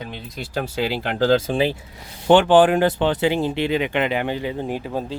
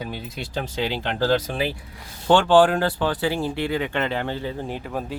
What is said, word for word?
Music system, steering controllers ఉన్నాయి. Four power Windows, power steering, interior ఎక్కడ damage లేదు, నీట్గా ఉంది.